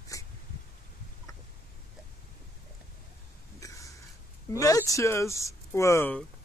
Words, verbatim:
Necias! Wow.